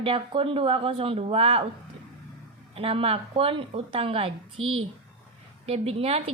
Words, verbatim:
Ada akun dua nol dua, nama akun utang gaji, debitnya